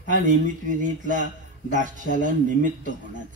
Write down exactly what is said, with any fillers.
हा निमित्त विधीतला दास्याला निमित्त होण्याचा